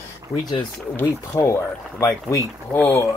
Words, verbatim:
We just, we pour. Like, we pour.